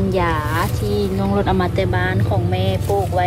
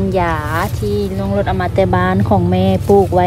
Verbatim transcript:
ยาที่น้องรถเอามาแต่บ้านของแม่ปลูกไว้